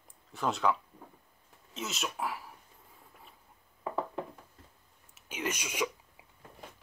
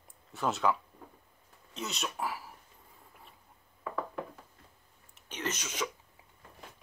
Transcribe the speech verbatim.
その時間、よいしょよいしょしょ。